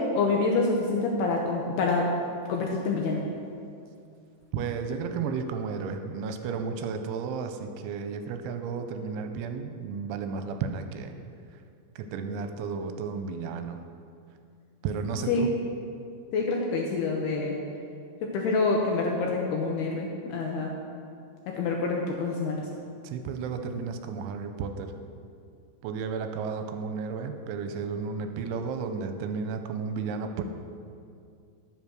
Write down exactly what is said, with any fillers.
o vivir lo suficiente para, para convertirte en villano? Pues yo creo que morir como héroe. No espero mucho de todo, así que yo creo que algo terminar bien vale más la pena que, que terminar todo, todo un villano. Pero no sé sí, tú. Sí, creo que coincido. De, yo prefiero que me recuerden como un héroe ajá, a que me recuerden por cosas malas. Sí, pues luego terminas como Harry Potter. Podía haber acabado como un héroe, pero hicieron un epílogo donde termina como un villano por